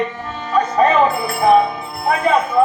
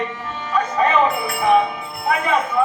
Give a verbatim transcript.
अशा